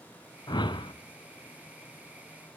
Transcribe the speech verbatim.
(no speech)